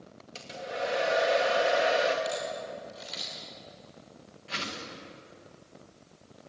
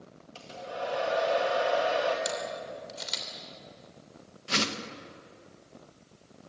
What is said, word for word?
(no speech)